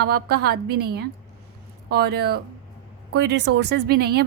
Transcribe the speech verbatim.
माँ बाप का हाथ भी नहीं है और कोई रिसोर्सेज भी नहीं है।